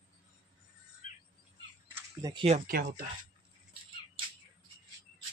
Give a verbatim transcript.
देखिए अब क्या होता है।